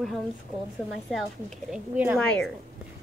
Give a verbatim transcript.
We're homeschooled, so myself, I'm kidding. We're not liar. Homeschooled.